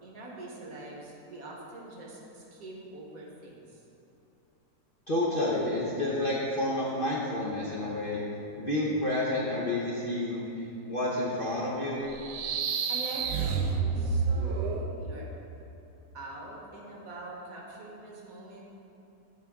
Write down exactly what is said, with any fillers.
In our busy lives, we often just skip over things. Totally. It's just like a form of mindfulness in a way. Being present and really seeing what's in front of you. I like that. So, you're out and about capturing this moment?